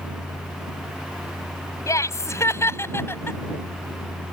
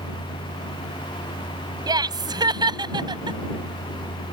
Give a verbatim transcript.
Yes!